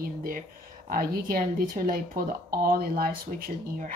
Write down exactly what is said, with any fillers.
in there. Uh, you can literally put all the light switches in your